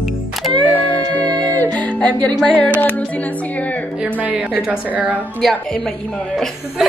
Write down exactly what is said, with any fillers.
I'm getting my hair done. Rosina's here in my hairdresser era. Yeah, in my emo era.